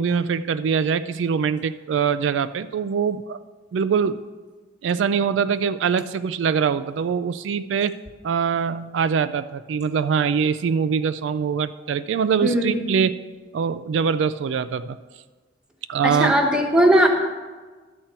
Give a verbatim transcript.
Movie में fit कर दिया जाए किसी रोमांटिक जगह पे, तो वो बिल्कुल ऐसा नहीं होता था कि अलग से कुछ लग रहा होता था, वो उसी पे आ, आ जाता था कि मतलब हाँ ये इसी मूवी का सॉन्ग होगा करके, मतलब स्क्रीन हम्म। प्ले जबरदस्त हो जाता था। अच्छा, आ, आप देखो ना,